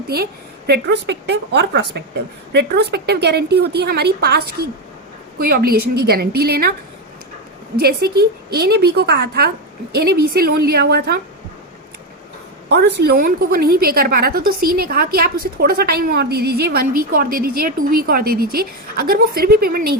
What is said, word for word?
होती है रेट्रोस्पेक्टिव और प्रोस्पेक्टिव। रेट्रोस्पेक्टिव गारंटी होती है हमारी पास्ट की कोई ऑब्लिगेशन की गारंटी लेना, जैसे कि ए ने बी को कहा था, ए ने बी से लोन लिया हुआ था और उस लोन को वो नहीं पे कर पा रहा था, तो सी ने कहा कि आप उसे थोड़ा सा टाइम और दे दीजिए, वन वीक और दे दीजिए, टू वीक और दे दीजिए। अगर वो फिर भी पेमेंट नहीं